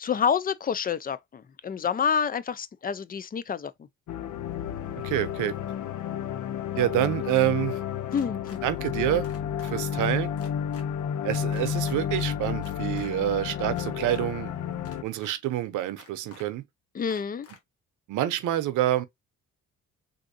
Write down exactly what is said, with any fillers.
Zu Hause Kuschelsocken, im Sommer einfach s also die Sneakersocken. Okay, okay. Ja, dann, ähm, danke dir fürs Teilen. Es es ist wirklich spannend, wie, äh, stark so Kleidung unsere Stimmung beeinflussen können. Mhm. Manchmal sogar